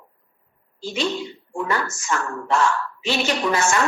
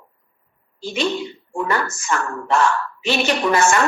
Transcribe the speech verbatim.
ఇది గుణ సంజ్ఞ. దీనికి గుణ సంజ్ఞ